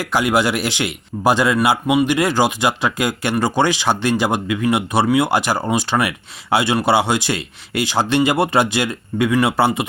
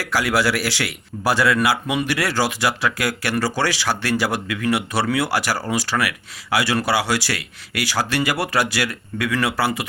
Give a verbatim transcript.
কালীবাজারে এসে বাজারের নাট মন্দিরে রথযাত্রাকে কেন্দ্র করে সাত দিন যাবৎ বিভিন্ন ধর্মীয় আচার অনুষ্ঠানের আয়োজন করা হয়েছে। এই সাত দিন যাবৎ রাজ্যের বিভিন্ন প্রান্ত